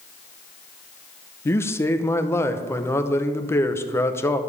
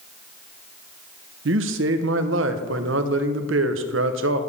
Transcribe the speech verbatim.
You saved my life by not letting the bears scratch off